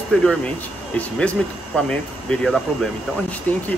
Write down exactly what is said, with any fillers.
posteriormente esse mesmo equipamento viria a dar problema. Então a gente tem que